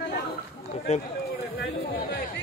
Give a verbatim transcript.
ทุกคน